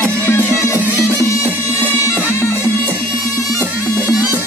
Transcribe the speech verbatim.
(no speech)